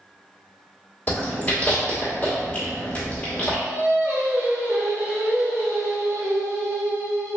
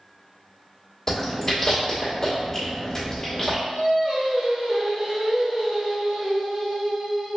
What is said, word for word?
(no speech)